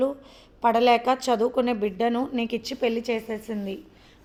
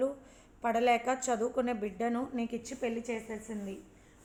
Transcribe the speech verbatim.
పడలేక చదువుకునే బిడ్డను నీకు ఇచ్చి పెళ్లి చేసేసింది.